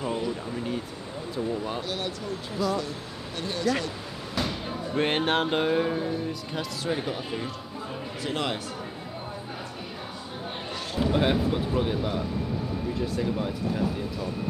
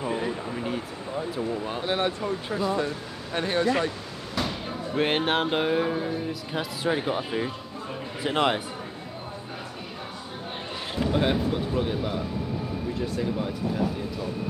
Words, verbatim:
cold and we need to warm up. And then I told Tristan, but, and he was yeah. like, we're in Nando's. Kirsten's already got our food. Is it nice? Okay, I forgot to vlog it, but we just say goodbye to Kirsty and Tom.